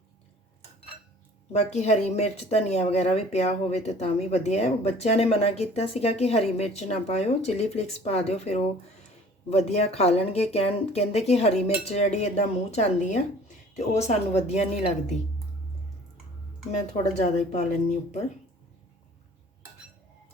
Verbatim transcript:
ਬਾਕੀ ਹਰੀ ਮਿਰਚ ਧਨੀਆ ਵਗੈਰਾ ਵੀ ਪਿਆ ਹੋਵੇ ਤੇ ਤਾਂ ਵੀ ਵਧੀਆ ਹੈ। ਬੱਚਿਆਂ ਨੇ ਮਨਾ ਕੀਤਾ ਸੀਗਾ ਕਿ ਹਰੀ ਮਿਰਚ ਨਾ ਪਾਇਓ, ਚਿੱਲੀ ਫਲਿਕਸ ਪਾ ਦਿਓ, ਫਿਰ ਉਹ ਵਧੀਆ ਖਾ ਲੈਣਗੇ। ਕਹਿਣ ਕਹਿੰਦੇ ਕਿ ਹਰੀ ਮਿਰਚ ਜਿਹੜੀ ਇੱਦਾਂ ਮੂੰਹ 'ਚ ਆਉਂਦੀ ਆ ਤੇ ਉਹ ਸਾਨੂੰ ਵਧੀਆ ਨਹੀਂ ਲੱਗਦੀ। ਮੈਂ ਥੋੜਾ ਜ਼ਿਆਦਾ ਹੀ ਪਾ ਲੈਂਦੀ ਉੱਪਰ।